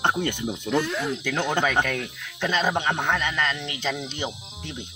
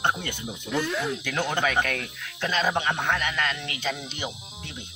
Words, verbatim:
Ako ya sunod-sunod. Tinuod ba kay kanara bang amahan ana ni John Dio, Bibi?